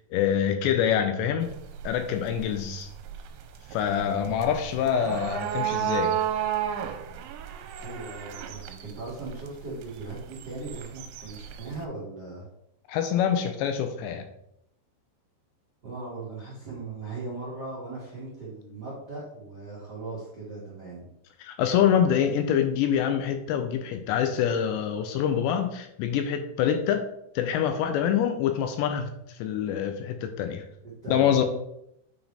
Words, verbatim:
آه، كده يعني فاهم، اركب انجلز، فما اعرفش بقى هتمشي ازاي. انت اصلا شفت الفيديوهات دي تاني اللي احنا كنا شفناها ولا؟ حاسس ان انا مش محتاج اشوفها يعني. وانا برضه انا حاسس ان هي مره وانا فهمت المبدأ وخلاص كده تمام. اصل هو المبدأ ايه، انت بتجيب يا عم حته وتجيب حته، عايز توصلهم ببعض، بتجيب حته باليته تلحمها في واحده منهم وتمسمرها في في ال- في الحته التانيه. ده التانية. معظم